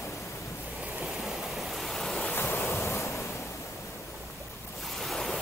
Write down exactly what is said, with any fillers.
(no speech)